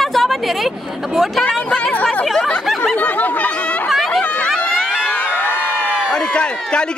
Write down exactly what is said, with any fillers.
जब धेरै भोट लाउनु त्यसपछि हो अनि काली